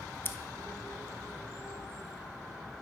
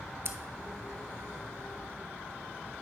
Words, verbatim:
(no speech)